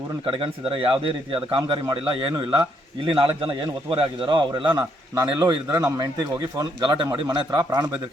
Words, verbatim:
ಊರನ್ನು ಕಡೆಗಣಿಸಿದ್ದಾರೆ. ಯಾವುದೇ ರೀತಿಯಾದ ಕಾಮಗಾರಿ ಮಾಡಿಲ್ಲ, ಏನೂ ಇಲ್ಲ. ಇಲ್ಲಿ ನಾಲ್ಕು ಜನ ಏನು ಒತ್ತುವರಿ ಆಗಿದ್ದಾರೋ ಅವರೆಲ್ಲ ನಾನೆಲ್ಲೋ ಇದ್ದರೆ ನಮ್ಮ ಹೆಂಡತಿಗೆ ಹೋಗಿ ಫೋನ್ ಗಲಾಟೆ ಮಾಡಿ ಮನೆ ಹತ್ರ ಪ್ರಾಣ ಬೆದರಿಕೆ